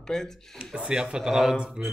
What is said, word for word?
Bett. Sehr vertraut. Ähm,